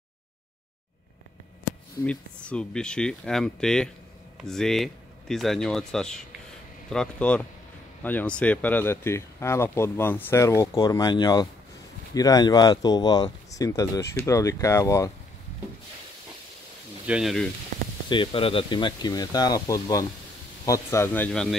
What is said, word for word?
Mitsubishi em té zé tizennyolcas traktor, nagyon szép eredeti állapotban, szervókormánnyal, irányváltóval, szintezős hidraulikával, gyönyörű, szép eredeti megkímélt állapotban, hatszáznegyvennégy